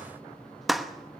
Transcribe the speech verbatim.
(no speech)